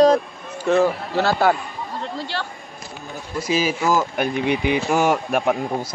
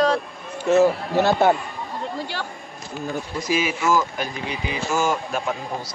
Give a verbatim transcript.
ke Jonathan. Menurutmu Jo? Menurutku sih itu L G B T itu dapat merusak